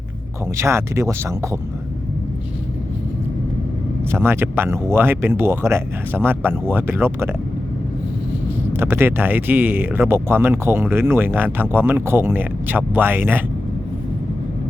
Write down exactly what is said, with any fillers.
ของชาติที่เรียกว่าสังคมสามารถจะปั่นหัวให้เป็นบวกก็ได้สามารถปั่นหัวให้เป็นลบก็ได้ถ้าประเทศไทยที่ระบบความมั่นคงหรือหน่วยงานทางความมั่นคงเนี่ยฉับไวนะ